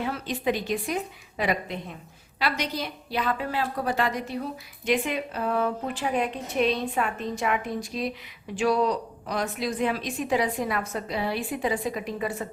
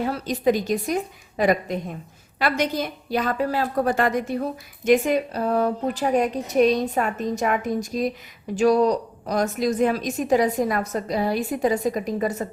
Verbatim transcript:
हम इस तरीके से रखते हैं। अब देखिए यहाँ पे मैं आपको बता देती हूँ, जैसे पूछा गया कि छः इंच, सात इंच, आठ इंच की जो स्लीव्स है हम इसी तरह से नाप सक इसी तरह से कटिंग कर सकते